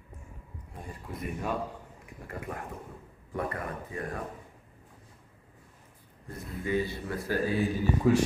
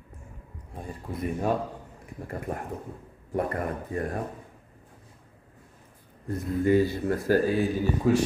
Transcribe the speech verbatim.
هذه الكوزينه كما كتلاحظوا البلاكارات ديالها، الزليج، مسائل، يعني كلشي